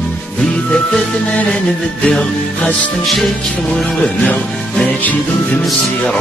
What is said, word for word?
Vida فتنا نبدل خاصة شك ورونو ماشي ذو ذمسير